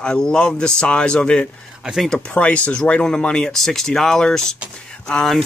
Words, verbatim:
I love the size of it. I think the price is right on the money at sixty dollars. On